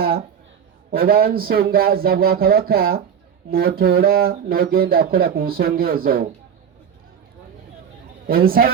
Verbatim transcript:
oba nsonga za Bwakabaka mwotoola n'ogenda kukola ku nsonga ezo.